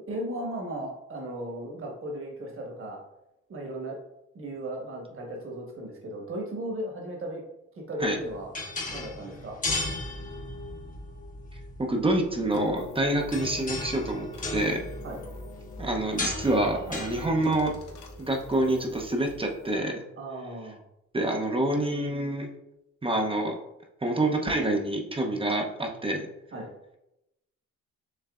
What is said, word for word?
英語はまあまあ、あの、学校で勉強したとか、まあいろんな理由は、まあ大体想像つくんですけど、ドイツ語を始めたきっかけっていうのは何だったんですか？僕、ドイツの大学に進学しようと思って、はい。あの、実は、あの日本の学校にちょっと滑っちゃって、あで、あの、浪人、まあ、あの、もともと海外に興味があって、あ、はい。